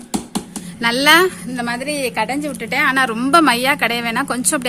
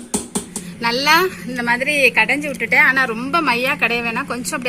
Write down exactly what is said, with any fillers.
நல்லா இந்த மாதிரி கடைஞ்சி விட்டுட்டேன். ஆனா ரொம்ப மையா கடைய வேணாம், கொஞ்சம்